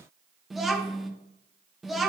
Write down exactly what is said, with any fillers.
Yes. Yes.